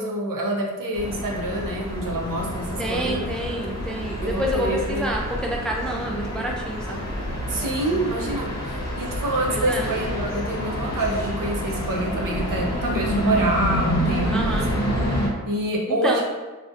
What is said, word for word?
Ela deve ter Instagram, né? Onde ela mostra essas tem, coisas. Tem, tem, tem. Depois eu vou pesquisar, porque da cara não, é muito baratinho, sabe? Sim, imagina. E tu falou antes da Espanha, eu tenho muita vontade de conhecer a Espanha também, até talvez de morar um tempo. Aham. E então,